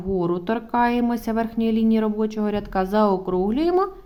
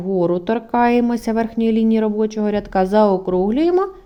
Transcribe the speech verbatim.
Вгору торкаємося верхньої лінії робочого рядка, заокруглюємо